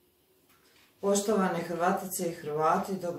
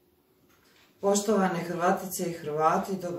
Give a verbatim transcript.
Poštovane Hrvatice i Hrvati, dobro